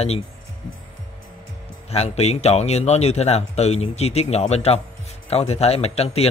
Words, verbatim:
ta nhìn hàng tuyến chọn như nó như thế nào từ những chi tiết nhỏ bên trong. Các bạn có thể thấy mặt trăng tiền